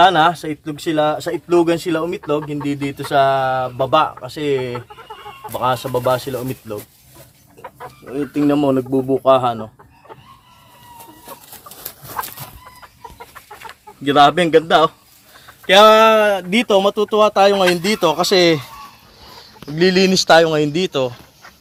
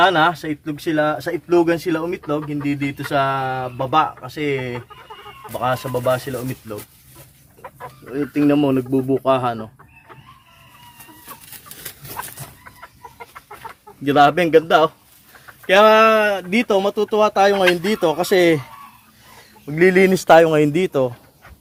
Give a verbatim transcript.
Sana sa itlog sila, sa itlogan sila umitlog, hindi dito sa baba kasi baka sa baba sila umitlog. So, tingnan mo, nagbubukahan, no. Grabe, ang ganda, oh. Kaya dito, matutuwa tayo ngayon dito kasi maglilinis tayo ngayon dito.